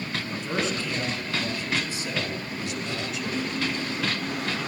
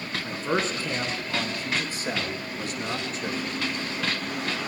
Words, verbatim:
The first camp on Puget Sound was not trivial.